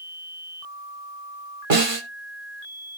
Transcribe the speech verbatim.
(no speech)